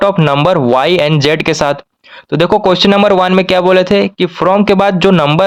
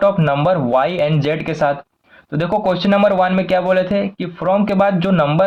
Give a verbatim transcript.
Of number y and z के साथ। तो देखो क्वेश्चन नंबर वन में क्या बोले थे कि फ्रॉम के बाद जो नंबर